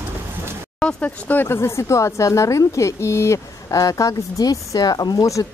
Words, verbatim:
Просто что это за ситуация на рынке и э, как здесь э, может